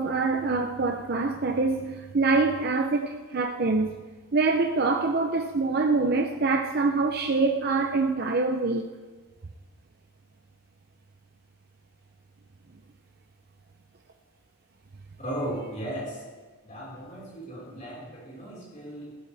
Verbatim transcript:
our uh, podcast, that is Life as It Happens, where we talk about the small moments that somehow shape our entire week. Oh, yes. There are moments we don't plan, but you know, still